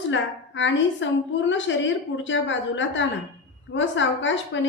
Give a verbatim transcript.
उचला आणि संपूर्ण शरीर पुढच्या बाजूला ताणा व सावकाशपणे